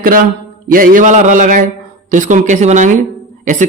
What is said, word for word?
क्रम या ये वाला र लगा है, तो इसको हम कैसे बनाएंगे, ऐसे